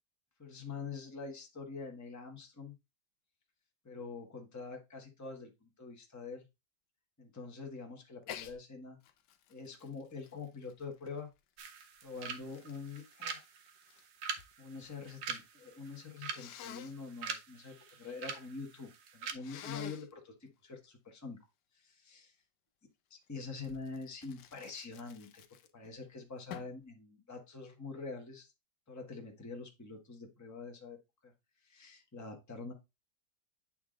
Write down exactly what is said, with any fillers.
First Man es la historia de Neil Armstrong, pero contada casi toda desde el punto de vista de él. Entonces, digamos que la primera escena es como él como piloto de prueba probando un, un S R setenta, un S R setenta y uno, no, en esa época era, era como un U dos, un, un avión de prototipo, ¿cierto? Supersónico. Y, y esa escena es impresionante porque parece ser que es basada en, en datos muy reales. Toda la telemetría de los pilotos de prueba de esa época la adaptaron a